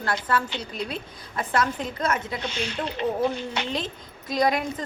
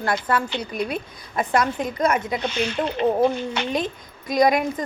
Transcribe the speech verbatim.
అస్సాం సిల్క్లు ఇవి Assam silk ajrakh print only clearance